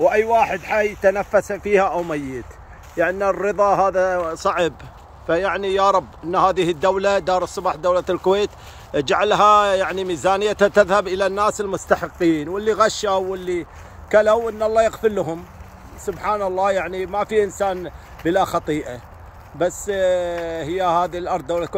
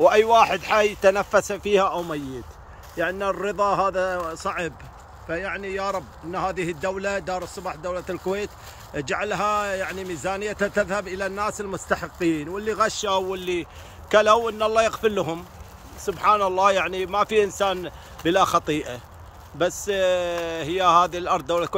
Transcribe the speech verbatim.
وأي واحد حي تنفس فيها أو ميت. يعني الرضا هذا صعب. فيعني يا رب أن هذه الدولة دار الصبح دولة الكويت اجعلها يعني ميزانيتها تذهب إلى الناس المستحقين، واللي غشوا واللي كلوا إن الله يغفر لهم. سبحان الله، يعني ما في إنسان بلا خطيئة، بس هي هذه الأرض دولة